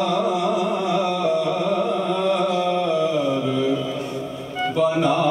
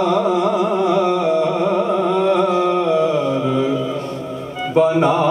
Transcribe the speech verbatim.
बना